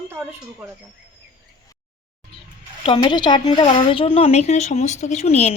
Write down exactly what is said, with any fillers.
তাহলে শুরু করা যাক। টমেটো চাটনিটা বানানোর জন্য আমি এখানে সমস্ত কিছু নিয়ে